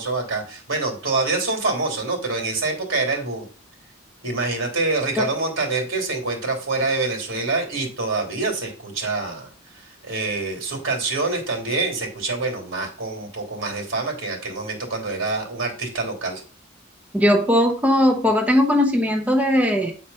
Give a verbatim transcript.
acá. Bueno, todavía son famosos, ¿no? Pero en esa época era el boom. Imagínate Ricardo Montaner que se encuentra fuera de Venezuela y todavía se escucha eh, sus canciones también, se escucha, bueno, más con un poco más de fama que en aquel momento cuando era un artista local. Yo poco, poco tengo conocimiento de,